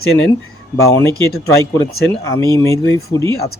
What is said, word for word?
চেনেন বা অনেকে এটা ট্রাই করেছেন। আমি মেহেদি ভাই ফুডি আজকে